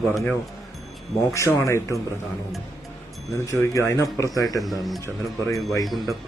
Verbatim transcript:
പറഞ്ഞു മോക്ഷമാണ് ഏറ്റവും പ്രധാനമെന്ന്. അന്നേരം ചോദിക്കും അതിനപ്പുറത്തായിട്ട് എന്താണെന്ന് വെച്ചാൽ അന്നേരം പറയും വൈകുണ്ഠ